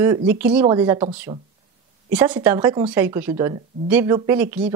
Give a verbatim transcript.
l'équilibre des attentions. Et ça, c'est un vrai conseil que je donne. Développer l'équilibre